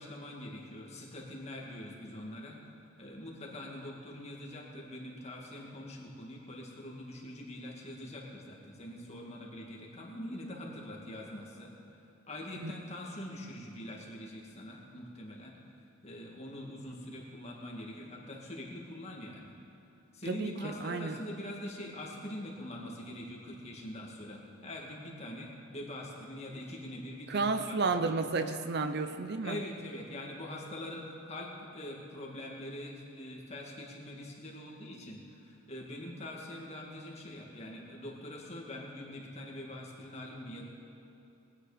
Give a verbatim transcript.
başlaman gerekiyor. Statinler diyoruz biz onlara. E, mutlaka hani doktorun yazacaktır. Benim tavsiyem konuş bu konuyu. Kolesterolünü düşürücü bir ilaç yazacaktır zaten. Senin sormana bile gerek ama yine de hatırlat yazmazsa. Ayrıyeten tansiyon düşürücü bir ilaç verecek sana muhtemelen. E, onu uzun süre kullanman gerekiyor. Hatta sürekli kullan yani. Senin gibi hastalar aslında biraz da şey aspirin de kullanması gerekiyor kırk yaşından sonra. Her gün bir tane bebe aspirini ya da iki güne bir... bir kan sulandırması açısından diyorsun değil mi? Evet evet. Yani bu hastaların kalp e, problemleri, e, felç geçirme riskleri olduğu için e, benim tavsiyem de amcacığım şey yap. Yani doktora sor ben günde bir tane bebe aspirin alayım diye.